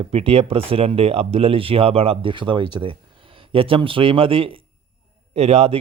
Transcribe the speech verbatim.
P T A president Abdul Ali ശിഹാബാണ് അധ്യക്ഷത വഹിച്ചത്. H M Shrimati Radhika